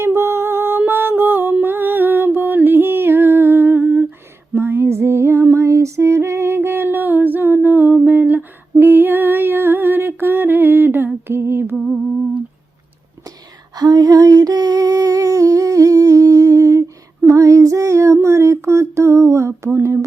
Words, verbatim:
মাগো মা বলিয়া মাই যে আমায় ছেড়ে গেল জনমেলা গিয়া আর কারে ডাকিব হায় হায় রে মাই যে আমার কত আপন